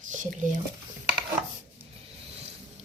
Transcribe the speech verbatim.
เสร็จแล้ว